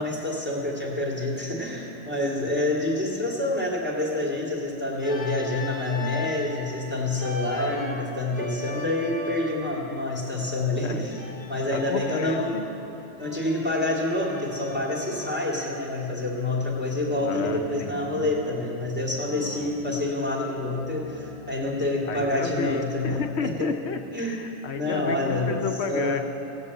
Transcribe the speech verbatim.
uma situação que eu tinha perdido, mas é de distração, né, na cabeça da gente, às vezes tá meio viajando na maionese, às vezes tá no celular, prestando atenção, daí perdi uma, uma estação ali, mas ainda bem que eu não, não tive que pagar de novo, porque só paga se sai, assim, né, vai fazer alguma outra coisa e volta ali depois na roleta, né, mas daí eu só desci, passei de um lado pro outro, aí não teve que pagar de novo também. Ainda bem que não precisou pagar.